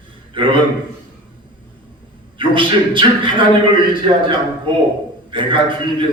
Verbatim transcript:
여러분, 욕심 즉 하나님을 의지하지 않고 내가 주인의